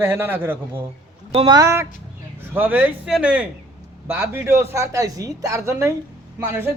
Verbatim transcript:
হেনা না করে রাখবো তোমাক সবাই চেনে বা ভিডিও ছাড়তাইছি তার জন্যই মানুষের